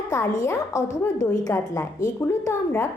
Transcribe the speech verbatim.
কালিয়া অথবা দই কাতলা, এগুলো তো আমরা